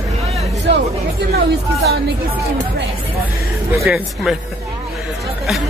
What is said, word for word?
So, let him know he's on the impressed. Gentlemen.